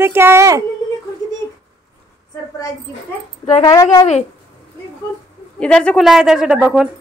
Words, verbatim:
क्या है? ले, ले, ले, खोल के देख, सरप्राइज गिफ्ट है। दिखाएगा क्या अभी? इधर से खुला है, इधर से डब्बा खोल।